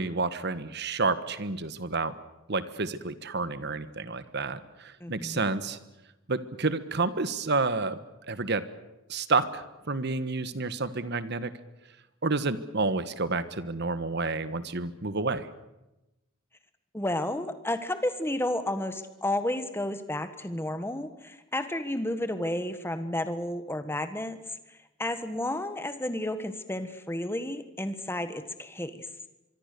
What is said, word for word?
watch for any sharp changes without like physically turning or anything like that. Makes Hmm. sense. But could a compass uh, ever get stuck from being used near something magnetic? Or does it always go back to the normal way once you move away? Well, a compass needle almost always goes back to normal after you move it away from metal or magnets, as long as the needle can spin freely inside its case.